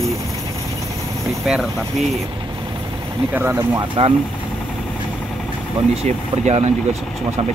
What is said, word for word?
repair, tapi ini karena ada muatan, kondisi perjalanan juga cuma sampai